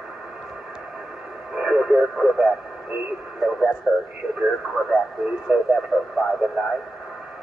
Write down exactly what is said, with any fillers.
Sugar, Quebec, eight, November, Sugar, Quebec, eight, November, five and nine.